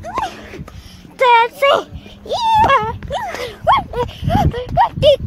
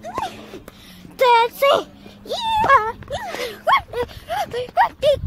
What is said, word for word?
Dancing. Yeah.